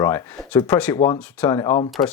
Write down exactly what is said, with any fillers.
Right, so press it once, turn it on, press